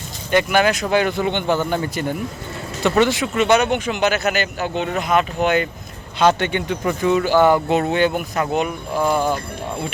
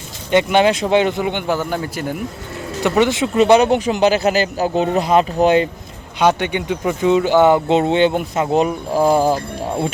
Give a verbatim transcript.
এক নামে সবাই রসুলগঞ্জ বাজার নামে চেনেন। তো প্রতি শুক্রবার এবং সোমবার এখানে গরুর হাট হয়। হাটে কিন্তু প্রচুর গরু এবং ছাগল